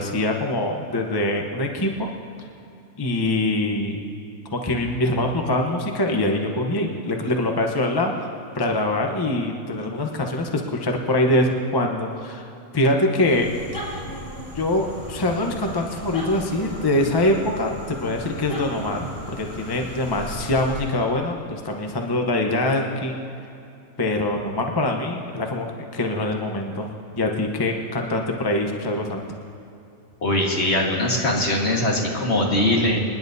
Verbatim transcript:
hacía como desde un equipo y como que mis hermanos colocaban música y ahí yo cogía y le, le colocaba eso al lado para grabar y tener algunas canciones que escuchar por ahí de vez en cuando. Fíjate que yo, o sea, uno de mis cantantes favoritos así de esa época, te puedo decir que es Don Omar, porque tiene demasiada música buena, pues también estando Daddy Yankee, pero Don Omar para mí era como que, que el mejor del momento. ¿Y a ti qué cantante por ahí escuchas bastante? Uy, sí, algunas canciones así como Dile,